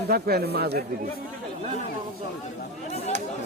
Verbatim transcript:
থাকবে মাঝের দিকে।